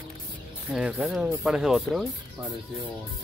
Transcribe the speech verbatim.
Eh, acá parece otro, güey. Parece otro.